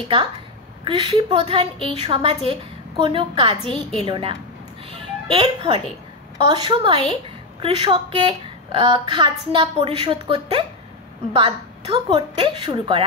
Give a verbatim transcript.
কৃষি প্রধান এই সমাজে কোনো কাজেই এলো না। এর ফলে অসময়ে কৃষককে খাজনা পরিশোধ করতে বাধ্য করতে শুরু করা